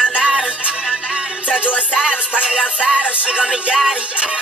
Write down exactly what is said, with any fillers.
Tattoo a savage, pocket got fatter, she got me daddy.